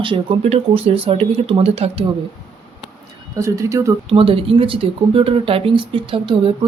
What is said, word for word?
মাসের কম্পিউটার কোর্সের সার্টিফিকেট তোমাদের থাকতে হবে। তাছাড়া তৃতীয়ত তোমাদের ইংরেজিতে কম্পিউটারের টাইপিং স্পিড থাকতে হবে